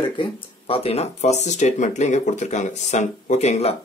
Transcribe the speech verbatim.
இருக்கு பாத்தீங்கன்னா ஃபர்ஸ்ட் ஸ்டேட்மெண்ட்ல இங்க கொடுத்திருக்காங்க சன் ஓகேங்களா